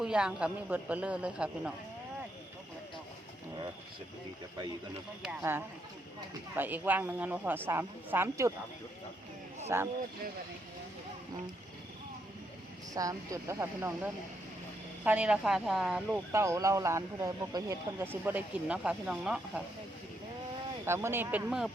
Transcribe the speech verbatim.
ตัวอย่างค่ะมีเบิดเปลือเลยค่ะพี่น้องเสร็จดีจะไปอีกแล้วนะค่ะไปอีกว่างหนึ่งอันพอสามสามจุดสามสามจุดแล้วค่ะพี่น้องเด้อค่านี้ราคาถ้าลูกเต้าเราหลานผู้ใดบ่ไปเฮ็ดเพิ่นก็สิบ่ได้กินเนาะค่ะพี่น้องเนาะค่ะค่ะมื้อนี้เป็นมื้อ